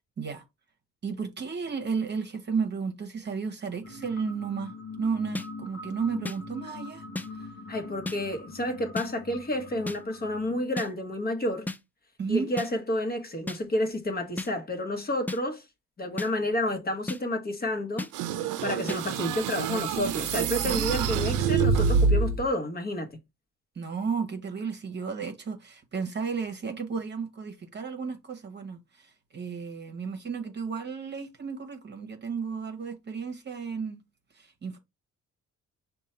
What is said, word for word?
Ya. ¿Y por qué el, el- el jefe me preguntó si sabía usar Excel nomás? No, na- como que no me preguntó más allá. Ay, porque, ¿sabes qué pasa? Que el jefe es una persona muy grande, muy mayor, y él Ujú. quiere hacer todo en Excel, no se quiere sistematizar, pero nosotros, de alguna manera, nos estamos sistematizando para que se nos facilite el trabajo a nosotros. O sea, él pretendía que en Excel nosotros copiemos todo, imagínate. No, qué terrible. Si yo de hecho pensaba y le decía que podíamos codificar algunas cosas. Bueno, eh, me imagino que tú igual leíste mi currículum. Yo tengo algo de experiencia en